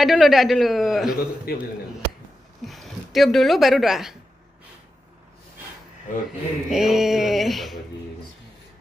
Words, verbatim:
Dulu, doa dulu. Tiup dulu. Tiup dulu baru doa. Oke. Okay.